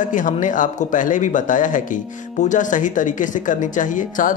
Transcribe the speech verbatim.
कि हमने आपको पहले भी बताया है कि पूजा सही तरीके से करनी चाहिए। साथ